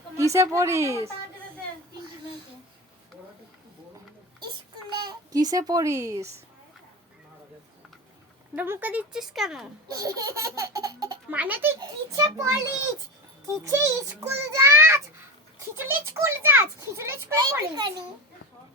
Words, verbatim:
কিসে পড়িস? কিসে পড়িস? ধমকা দিচ্ছিস কেন? মানে তুই কিসে পড়িস? কিসে স্কুল যাস? খিচুড়ি স্কুল যাস? খিচুড়ি স্কুলে পড়িস?